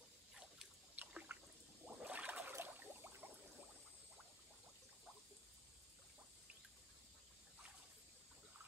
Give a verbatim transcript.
(no speech)